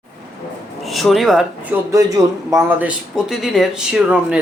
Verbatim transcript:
শনিবার চোদ্দোই জুন বাংলাদেশ প্রতিদিনের শিরোনাম